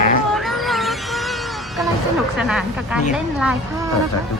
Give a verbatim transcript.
โอ้น่ารักกำลังสนุกสนานกับการเล่นลายผ้านะคะ